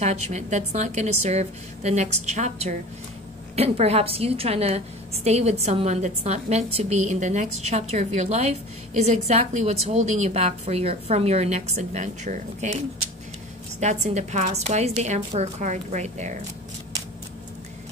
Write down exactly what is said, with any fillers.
attachment. That's not going to serve the next chapter. And perhaps you trying to stay with someone that's not meant to be in the next chapter of your life is exactly what's holding you back for your from your next adventure, okay? So that's in the past. Why is the Emperor card right there?